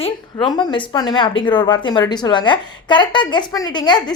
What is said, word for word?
ரொம்ப மிஸ் பண்ணுவேன் அப்படிங்கிற ஒரு வார்த்தையை மறுபடியும் சொல்லுவாங்க. கரெக்டாக கெஸ் பண்ணிட்டீங்க.